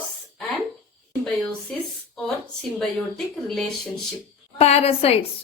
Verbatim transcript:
and symbiosis or symbiotic relationship. Parasites